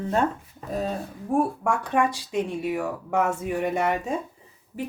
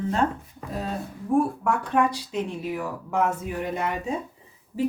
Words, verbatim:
Bu bakraç deniliyor bazı yörelerde. Bir